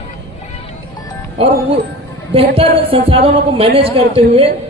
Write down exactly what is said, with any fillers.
और वो बेहतर संसाधनों को मैनेज करते हुए